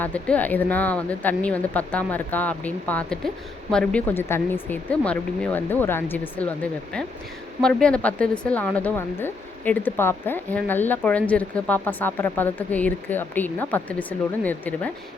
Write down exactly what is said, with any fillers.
பார்த்துட்டு எதுனா வந்து தண்ணி வந்து பத்தாமல் இருக்கா அப்படின்னு பார்த்துட்டு மறுபடியும் கொஞ்சம் தண்ணி சேர்த்து மறுபடியும் வந்து ஒரு அஞ்சு விசில் வந்து வைப்பேன். மறுபடியும் அந்த பத்து விசில் ஆனதும் வந்து எடுத்து பார்ப்பேன். ஏன்னா நல்லா குழஞ்சிருக்கு, பாப்பா சாப்பிட்ற பதத்துக்கு இருக்குது அப்படின்னா பத்து விசிலோடு நிறுத்திடுவேன்.